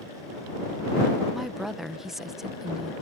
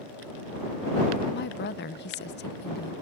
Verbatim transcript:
My brother, he says to Linda.